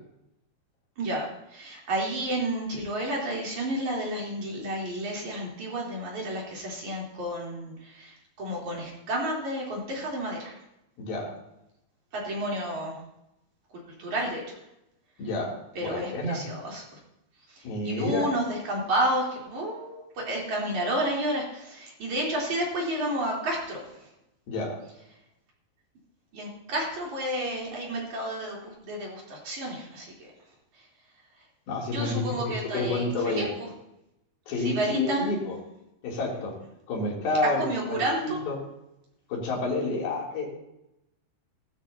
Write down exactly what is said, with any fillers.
Ya. Ahí en Chiloé la tradición es la de las, ingle- las iglesias antiguas de madera, las que se hacían con, como con escamas de, con tejas de madera. Patrimonio cultural, de hecho, ya, pero es buena. precioso. Y Mira, unos descampados que uh, puedes caminar horas y horas. Y de hecho así después llegamos a Castro. ya, Y en Castro pues hay mercado de, de degustaciones, así que no, sí yo suena supongo que súper estaréis bonito para feliz, allá. pues. Sí, Sibarita, sí, po, exacto. Con ¿has mercado, con comido curanto? mercadito, con chapalele, ah, eh,